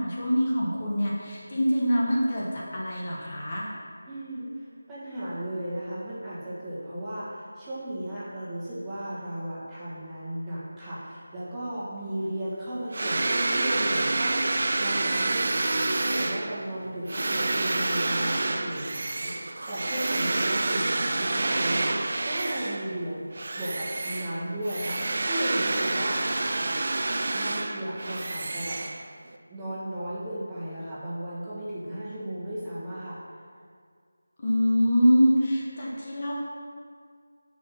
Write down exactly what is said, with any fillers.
ช่วงนี้ของคุณเนี่ยจริงๆแล้วมันเกิดจากอะไรเหรอคะอืมปัญหาเลยนะคะมันอาจจะเกิดเพราะว่าช่วงเนี้ยเรารู้สึกว่าเราอะทำงานหนักค่ะแล้วก็มีเรียนเข้ามาเกี่ยวข้องด้วยแล้วก็บางครั้งเนี่ยถ้าเกิดว่าเรานอนดึกเรากินนอนหลับไม่ดีแต่ช่วงนี้เราตื่นสายไม่ได้เลยค่ะเพราะว่าเรามีเรียนบวกกับทำงานด้วยอะก็เลยรู้สึกว่าบางทีอะเราอาจจะแบบนอนน้อยเกินไปอะค่ะบางวันก็ไม่ถึงห้าชั่วโมงด้วยซ้ำอะค่ะอืมจากที่เล่า